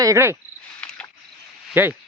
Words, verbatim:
इकडे ये